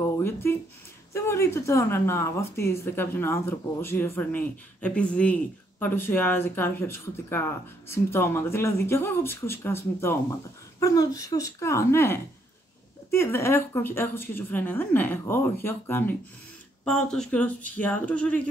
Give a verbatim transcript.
γιατί δεν μπορείτε τώρα να βαφτίζετε κάποιον άνθρωπο σχιζοφρενή επειδή παρουσιάζει κάποια ψυχωτικά συμπτώματα. Δηλαδή, και εγώ έχω ψυχωσικά συμπτώματα. Παίρνω ψυχωσικά, ναι. Τι, έχω, έχω σχιζοφρενία, δεν έχω, όχι, έχω κάνει. Πάω τόσο καιρό στους ψυχιάτρους,